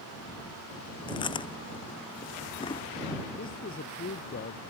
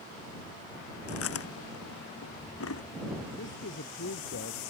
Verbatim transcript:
This is a food truck.